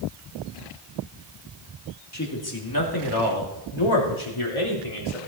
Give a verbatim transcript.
She could see nothing at all, nor could she hear anything except